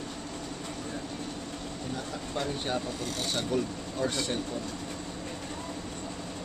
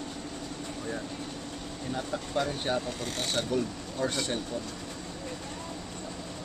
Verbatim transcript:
Ayan. Inatak pa rin siya papunta sa gold or sa cellphone.